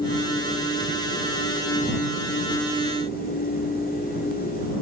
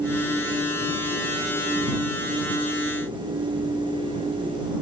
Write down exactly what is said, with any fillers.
(no speech)